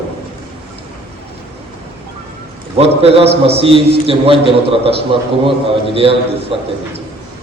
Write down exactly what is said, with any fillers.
Votre présence massive témoigne de notre attachement commun à un idéal de fraternité.